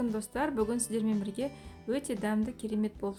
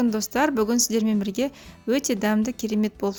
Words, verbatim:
Достар, бүгін сіздермен бірге өте дәмді керемет болып